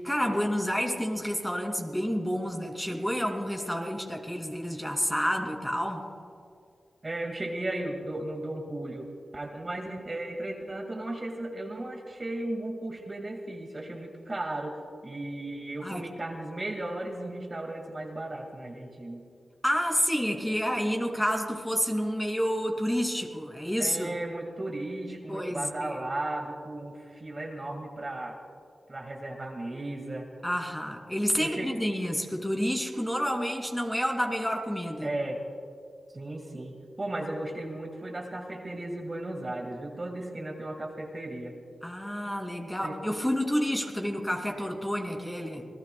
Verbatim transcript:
Cara, Buenos Aires tem uns restaurantes bem bons, né? Tu chegou em algum restaurante daqueles deles de assado e tal? É, eu cheguei aí no, no Dom Julio, mas é, entretanto eu não achei, eu não achei um bom custo-benefício, achei muito caro e eu comi Ai. carnes melhores em restaurantes mais baratos na Argentina. Ah, sim, é que aí no caso tu fosse num meio turístico, é isso? É muito turístico, muito Pois é. badalado, com fila enorme para para reservar mesa. Aham, eles Eu sempre cheguei, dizem isso, que o turístico normalmente não é o da melhor comida. é, sim, sim. Pô, mas eu gostei muito, foi das cafeterias em Buenos Aires, viu? Toda esquina tem uma cafeteria. Ah, legal. Eu fui no turístico também, no Café Tortoni, aquele.